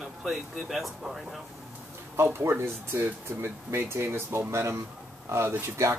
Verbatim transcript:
play good basketball right now. How important is it to, to maintain this momentum uh, that you've got